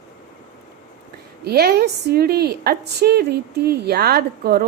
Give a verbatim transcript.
यह सीढ़ी अच्छी रीति याद करो।